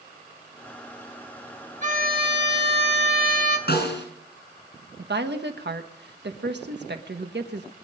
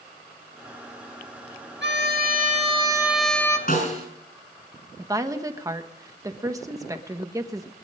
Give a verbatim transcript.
If I leave a cart, the first inspector who gets his